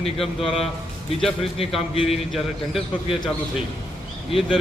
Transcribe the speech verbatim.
નિગમ દ્વારા બીજા ફ્રીજની કામગીરીની જ્યારે ટેન્ડર પ્રક્રિયા ચાલુ થઈ એ